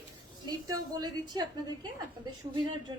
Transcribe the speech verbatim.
স্লিভটাও বলে দিচ্ছি আপনাদেরকে আপনাদের সুবিধার জন্য।